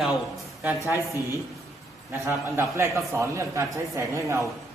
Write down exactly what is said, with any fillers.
เงาการใช้สีนะครับอันดับแรกก็สอนเรื่องการใช้แสงและเงา